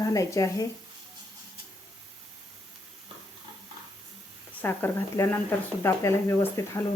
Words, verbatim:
घालायची आहे. साखर घातल्यानंतर सुद्धा आपल्याला व्यवस्थित हलवून